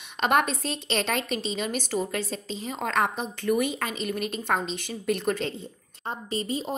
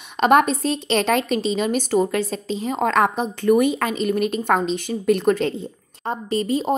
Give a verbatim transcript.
अब आप इसे एक एयरटाइट कंटेनर में स्टोर कर सकते हैं और आपका ग्लोई एंड इल्यूमिनेटिंग फाउंडेशन बिल्कुल रेडी है। आप बेबी